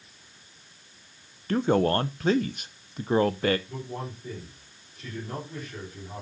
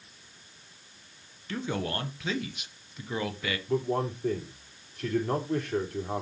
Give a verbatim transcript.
Do go on, please, the girl begged. But one thing. She did not wish her to have